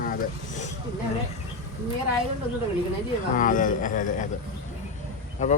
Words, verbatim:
അതെ അതെ അതെ അതെ അതെ. അപ്പം